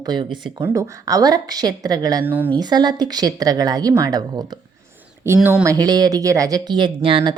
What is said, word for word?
ಉಪಯೋಗಿಸಿಕೊಂಡು ಅವರ ಕ್ಷೇತ್ರಗಳನ್ನು ಮೀಸಲಾತಿ ಕ್ಷೇತ್ರಗಳಾಗಿ ಮಾಡಬಹುದು. ಇನ್ನು ಮಹಿಳೆಯರಿಗೆ ರಾಜಕೀಯ ಜ್ಞಾನ